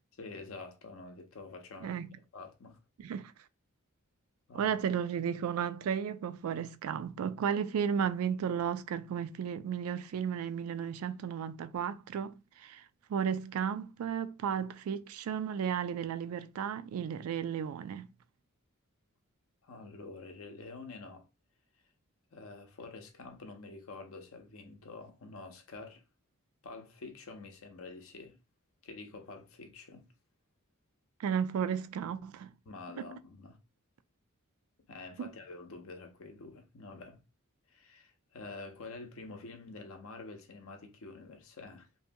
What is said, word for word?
Sì, esatto, hanno detto facciamo un Ecco. Batman. Ora te lo ridico un'altra io con Forrest Gump. Quale film ha vinto l'Oscar come fili- miglior film nel millenovecentonovantaquattro? Forrest Gump, Pulp Fiction, Le ali della libertà, Il Re Leone. Allora, il Re Leone no. Eh, Forrest Gump non mi ricordo se ha vinto un Oscar. Pulp Fiction mi sembra di sì. Ti dico Pulp Fiction. Era Forrest Gump. Madonna. Eh, infatti avevo il dubbio tra quei due. Vabbè. Eh, qual è il primo film della Marvel Cinematic Universe? Eh,